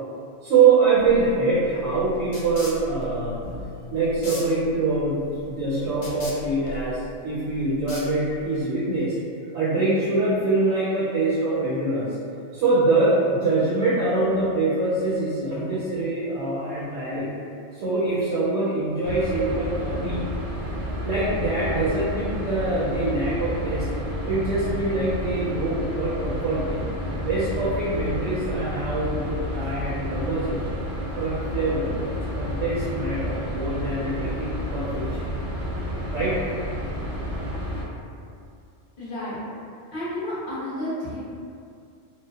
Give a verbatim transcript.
So I will hate how people uh, like suffering throughout the storm of it as if enjoyment is weakness. A drink shouldn't feel like a taste of endurance. So the judgment around the preferences is unnecessary uh, and tiring. So if someone enjoys simple uh, tea, like that doesn't mean the they lack of taste. It just means like they know what comfort them. Best coffee batteries I have tried thousands, but flavor context matter more than drinking perfection, right? Right. And you know, another thing